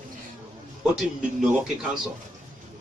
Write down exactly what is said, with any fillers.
Oti minno ke council